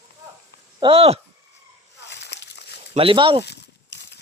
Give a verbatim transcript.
Oh! Malibang!